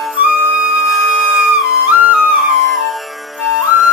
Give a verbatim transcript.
(no speech)